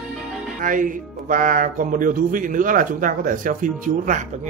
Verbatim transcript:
Hay và còn một điều thú vị nữa là chúng ta có thể xem phim chiếu rạp được nghe.